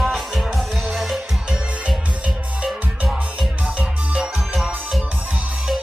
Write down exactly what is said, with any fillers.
(no speech)